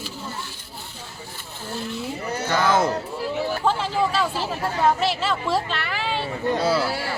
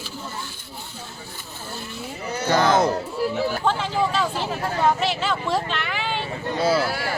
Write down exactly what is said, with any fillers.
เก้าคนอายุเก้าสิบมันเพิ่งบอกเลขแล้วเปลือกหลาย